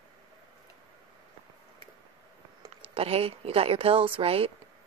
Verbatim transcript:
But hey, you got your pills, right?